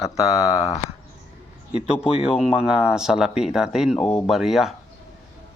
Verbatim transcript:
At uh, ito po yung mga salapi natin o bariya